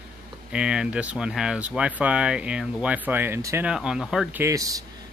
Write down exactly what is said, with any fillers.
And this one has Wi-Fi and the Wi-Fi antenna on the hard case.